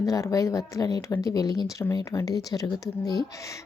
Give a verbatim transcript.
వందల అరవై ఐదు వత్తులు అనేటువంటి వెలిగించడం అనేటువంటిది జరుగుతుంది.